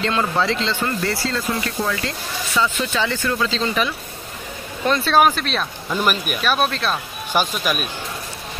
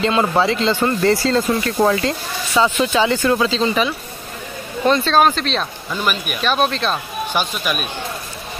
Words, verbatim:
Medium और बारीक लहसुन, देसी लहसुन की क्वालिटी सात सौ चालीस रुपये प्रति कुंटल। कौन से गांव से भैया? हनुमंतिया। क्या भाव बिका? सात सौ चालीस।